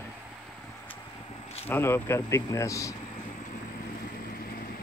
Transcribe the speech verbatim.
I know I've got a big mess.